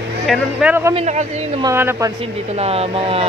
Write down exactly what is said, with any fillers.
Meron, meron kami na kasi ng mga napansin dito na mga